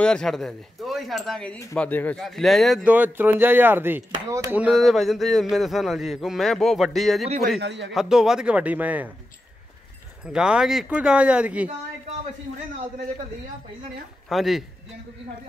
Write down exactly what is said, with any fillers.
यार छड़ दे जी दो ही छड़ दांगे जी बस देखो ले जाए दो चौरानवे हजार दी उन्हें दे वजन ते मेरे हिसाब नाल जी मैं बहुत वड्डी है जी पूरी हदों वध के वड्डी मैं गां की इको ही गां जात की हां जी